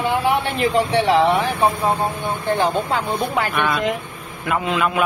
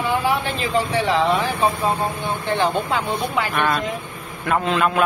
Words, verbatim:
Nó nó nó như con tê lờ, con con con tê lờ bốn ba mươi bốn ba cc. À, nông nông